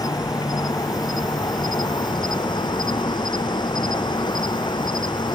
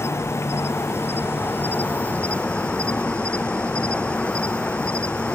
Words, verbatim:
(no speech)